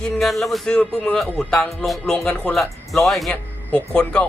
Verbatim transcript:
กินกันแล้วมาซื้อไปปุ๊บมึงก็โอ้โหตังลงลงกันคนละร้อยอย่างเงี้ยหกคนก็